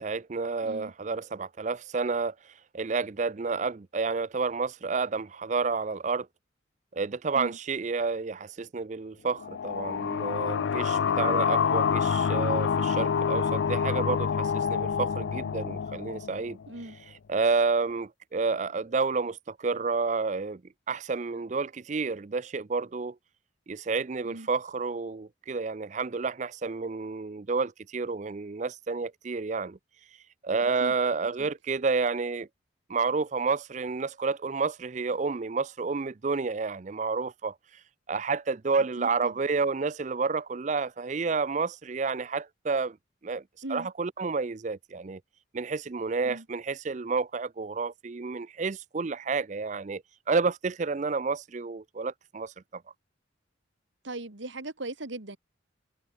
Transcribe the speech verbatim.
بتاعتنا، إمم. حضارة سبعة آلاف سنة، اللي أجدادنا أج يعني يعتبر مصر أقدم حضارة على الأرض. آآ ده طبعًا إمم. شيء ي يحسسني بالفخر طبعًا، الجيش بتاعنا أقوى جيش في الشرق الأوسط، دي حاجة برضه تحسسني بالفخر جدًا وتخلّيني سعيد. إمم. آمم ك آآ دولة مستقرة، آآ أحسن من دول كتير، ده شيء برضه يسعدني إمم. بالفخر وكده يعني، الحمد لله إحنا أحسن من دول كتير ومن ناس تانية كتير يعني. أكيد، آآ أكيد. غير كده يعني معروفة مصر، الناس كلّها تقول مصر هي أمي، مصر أم الدنيا يعني معروفة، آآ حتى الدول أكيد طبعًا. العربية والناس اللي برّه كلّها، فهي مصر يعني حتى م إمم. بصراحة كلّها مميزات، يعني من حيث المناخ، إمم. من حيث الموقع الجغرافي، من حيث كل حاجة يعني، أنا بافتخر إن أنا مصري واتولدت في مصر طبعًا. طيب دي حاجة كويسة جدًا.